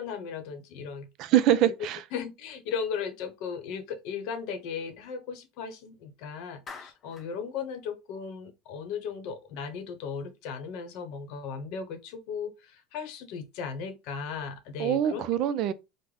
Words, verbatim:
남이라든지 이런 이런 거를 쪼끔 일가 일관되게 하고 싶어 하시니까 어 요런 거는 쪼끔 어느 정도 난이도도 어렵지 않으면서 뭔가 완벽을 추구할 수도 있지 않을까. 네 어 그런 그러네.